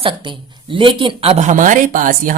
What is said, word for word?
सकते हैं, लेकिन अब हमारे पास यहाँ